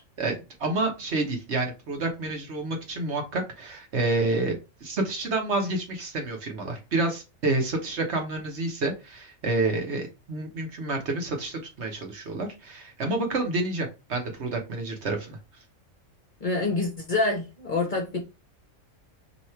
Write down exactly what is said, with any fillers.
Evet, ama şey değil yani product manager olmak için muhakkak e, satışçıdan vazgeçmek istemiyor firmalar. Biraz e, satış rakamlarınız iyiyse e, mümkün mertebe satışta tutmaya çalışıyorlar. Ama bakalım deneyeceğim ben de product manager tarafını. Ee, güzel. Ortak bir